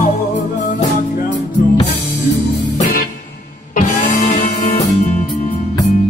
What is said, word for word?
that I can come to you.